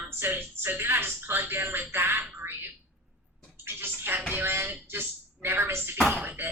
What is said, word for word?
So, so then I just plugged in with that group and just kept doing, just never missed a beat with it.